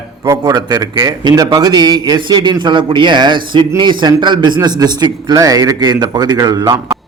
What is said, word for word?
போக்குவரத்து இருக்குது. இந்த பகுதி எஸ்சிடின்னு சொல்லக்கூடிய சிட்னி சென்ட்ரல் பிஸ்னஸ் டிஸ்ட்ரிக்டில் இருக்குது. இந்த பகுதிகள் எல்லாம்